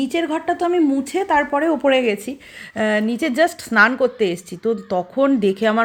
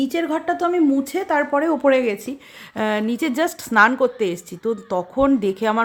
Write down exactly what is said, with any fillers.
নিচের ঘরটা তো আমি মুছে তারপরে ওপরে গেছি, নিচে জাস্ট স্নান করতে এসেছি, তো তখন দেখে আমার